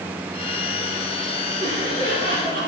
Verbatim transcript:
(no speech)